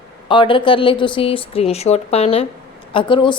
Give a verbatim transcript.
Order ਕਰਨ ਲਈ ਤੁਸੀਂ ਸਕਰੀਨਸ਼ਾਟ ਪਾਣਾ। ਅਗਰ ਉਸ